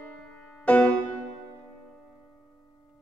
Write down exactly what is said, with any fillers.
(no speech)